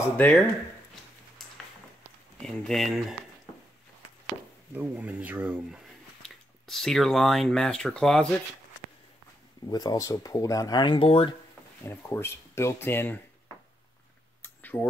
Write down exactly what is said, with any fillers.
there, and then the woman's room. Cedar lined master closet with also pull down ironing board, and of course built in drawer.